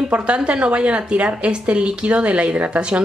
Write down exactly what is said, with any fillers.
Importante, no vayan a tirar este líquido de la hidratación